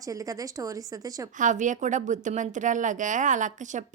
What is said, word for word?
చెల్లి కదే స్టోరీస్ అయితే చెప్పు. హవ్య కూడా బుద్ధిమంతురాలాగా అలా అక్క చెప్ప